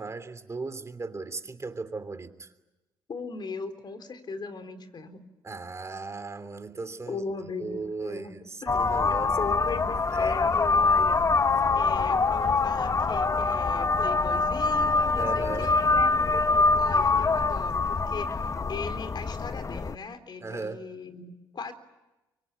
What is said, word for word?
personagens dos Vingadores, quem que é o teu favorito? O meu, com certeza, é o Homem de Ferro. Ah, mano, então são os O Homem de Ferro. dois. Tu não O gosta? Homem de Ferro, olha. É, quando fala que é playboyzinho, não sei o quê. Aham, Olha, eu adoro, porque ele, a história dele, né? aham, Ele quase